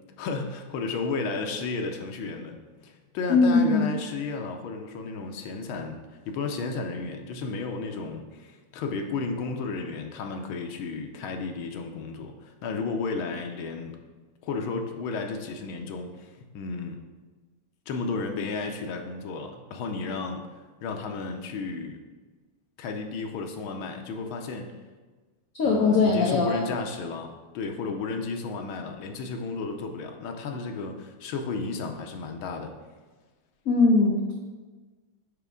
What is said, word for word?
或者说未来的失业的程序员们。对啊，大家原来失业了，或者说那种闲散，也不能闲散人员，就是没有那种特别固定工作的人员，他们可以去开滴滴这种工作。那如果未来连，或者说未来这几十年中，嗯，这么多人被 A I 取代工作了，然后你让让他们去开滴滴或者送外卖，结果发现这个工作也已经是无人没有了。驾驶了，对，或者无人机送外卖了，连这些工作都做不了，那它的这个社会影响还是蛮大的。嗯，